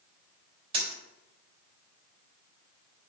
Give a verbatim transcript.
(no speech)